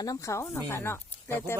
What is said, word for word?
น้ำเขาเนาะค่ะเนาะแต่แต่